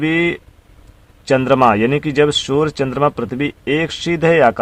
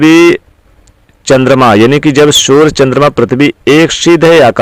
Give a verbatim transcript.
पृथ्वी चंद्रमा यानी कि जब सूर्य चंद्रमा पृथ्वी एक सीधे आकार